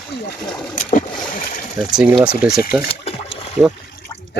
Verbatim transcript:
চিংড়ি মাছ উঠেছে একটা।